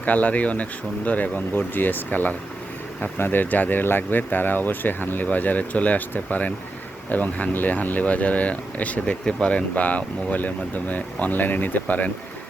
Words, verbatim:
কালারই অনেক সুন্দর এবং গর্জিয়াস কালার। আপনাদের যাদের লাগবে তারা অবশ্যই হানলি বাজারে চলে আসতে পারেন এবং হানলি হানলি বাজারে এসে দেখতে পারেন বা মোবাইলের মাধ্যমে অনলাইনে নিতে পারেন।